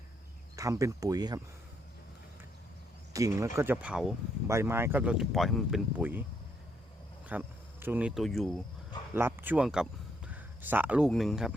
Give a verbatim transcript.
ทำเป็นปุ๋ยครับกิ่งแล้วก็จะเผาใบไม้ก็เราจะปล่อยให้มันเป็นปุ๋ยครับช่วงนี้ตัวอยู่รับช่วงกับสระลูกหนึ่งครับ